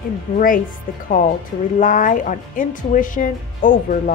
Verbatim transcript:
Embrace the call to rely on intuition over love.